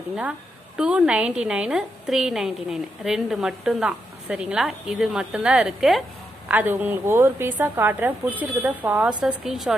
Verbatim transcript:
பார்த்தீங்கன்னா two ninety nine three ninety nine ரெண்டு மட்டும்தான் சரிங்களா. இது மட்டும்தான் இருக்குது. அது உங்களுக்கு ஒவ்வொரு பீஸாக காட்டுறேன். பிடிச்சிருக்குதா ஃபாஸ்ட்டாக ஸ்க்ரீன்ஷாட்